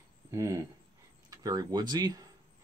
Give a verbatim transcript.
Mm, very woodsy.